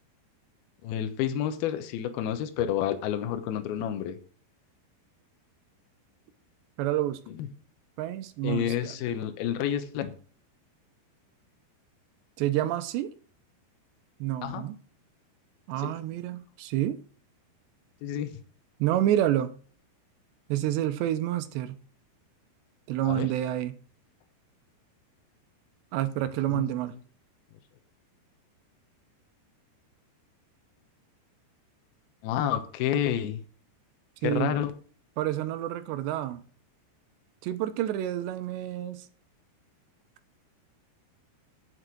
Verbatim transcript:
El Face Monster sí lo conoces, pero a, a lo mejor con otro nombre. Pero lo busco. Face Monster. Es el, el rey slime. ¿Se llama así? No. Ajá. Ah, sí. Mira. ¿Sí? Sí, sí. No, míralo. Este es el Face Monster. Te lo a mandé ver. Ahí. Ah, espera que lo mandé mal. Ah, ok. Sí, qué raro. Por eso no lo recordaba. Sí, porque el Rey Slime es...